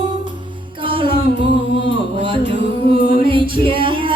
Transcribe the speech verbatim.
ก็ละโมดูในเชีย